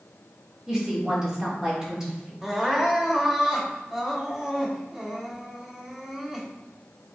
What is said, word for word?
You see, one does not like to interfere.